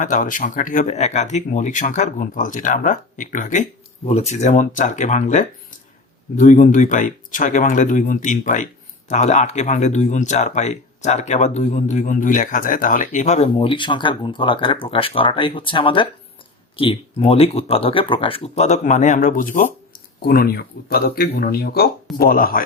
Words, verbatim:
তাহলে সংখ্যাটি হবে একাধিক মৌলিক সংখ্যার গুণফল, যেটা আমরা একটু আগে বলেছি। যেমন চারকে ভাঙলে দুই গুণ দুই পাই, ছয়কে ভাঙলে দুই গুণ তিন পাই, তাহলে আটকে ভাঙলে দুই গুণ চার পাই, চারকে আবার দুই গুণ দুই গুণ দুই লেখা যায়। তাহলে এভাবে মৌলিক সংখ্যার গুণফল আকারে প্রকাশ করাটাই হচ্ছে আমাদের কি মৌলিক উৎপাদকের প্রকাশ। উৎপাদক মানে আমরা বুঝবো গুণনীয়ক, উৎপাদককে গুণনীয়কও বলা হয়।